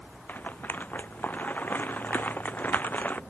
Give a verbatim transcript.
(no speech)